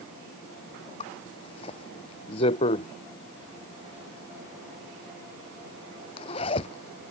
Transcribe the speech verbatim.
Zipper.